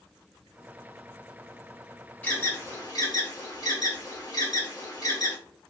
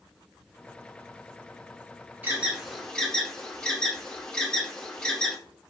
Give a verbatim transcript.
(no speech)